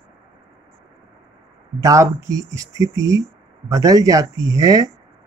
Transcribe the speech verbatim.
दाब की स्थिति बदल जाती है